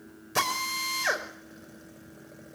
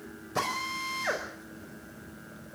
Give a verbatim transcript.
(no speech)